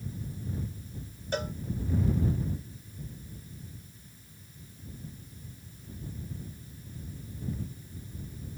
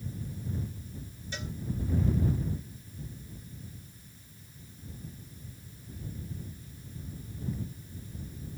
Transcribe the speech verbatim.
(no speech)